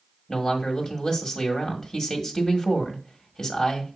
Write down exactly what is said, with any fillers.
No longer looking listlessly around, he sate stooping forward, his eye